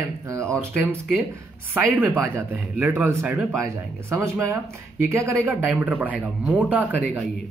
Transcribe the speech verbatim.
और स्टेम्स के साइड में पाए जाते हैं, लेटरल साइड में पाए जाएंगे। समझ में आया? ये क्या करेगा? डायमीटर बढ़ाएगा, मोटा करेगा ये।